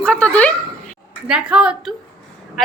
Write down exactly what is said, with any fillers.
কত তুই দেখাও একটু